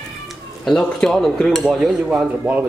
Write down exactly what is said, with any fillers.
nó cho nó kêu nó bò dưới như ăn rồi bò